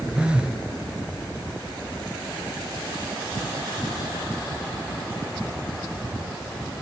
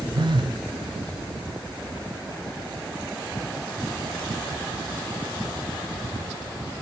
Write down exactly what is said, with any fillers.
(no speech)